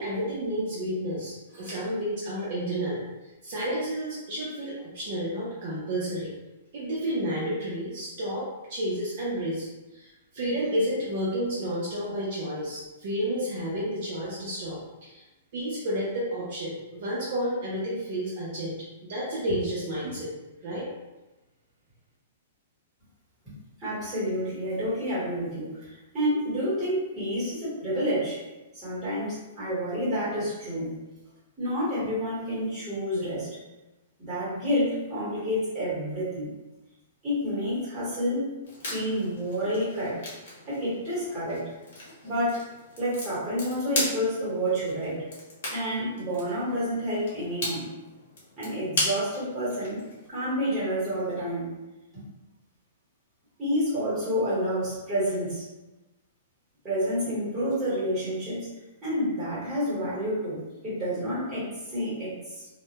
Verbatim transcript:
Everything needs sweetness. Some sweets are internal. Side hustles should feel optional, not compulsory. If they feel mandatory, stop chases and breathe. Freedom isn't working non-stop by choice. Freedom is having the choice to stop. Peace protect the option. Once gone, everything feels urgent. That's a dangerous mindset, right? Absolutely, I totally agree with you. And do you think peace is a privilege? Sometimes I worry that is true. Not everyone can choose rest. That guilt complicates everything. It makes hustle feel morally correct. Like it is correct. But like suffering also equals the virtue, right? And burnout doesn't help anyone. An exhausted person can't be generous all the time. Peace also allows presence. Presence improves the relationships, and that has value too. It does not exceed,